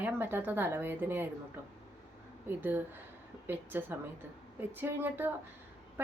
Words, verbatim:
പറയാൻ പറ്റാത്ത തലവേദനയായിരുന്നു കേട്ടോ ഇത് വെച്ച സമയത്ത്. വെച്ച് കഴിഞ്ഞിട്ട്